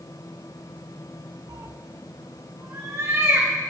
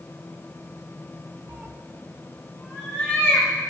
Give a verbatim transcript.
(no speech)